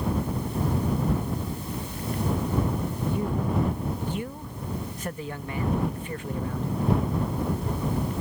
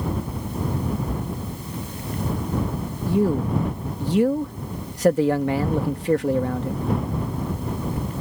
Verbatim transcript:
You, you, said the young man, looking fearfully around him.